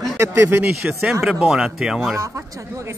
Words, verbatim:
E te finisce sempre buona a te, amore. La faccia tua che